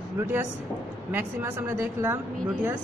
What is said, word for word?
gluteus Maximus আমরা দেখলাম, gluteus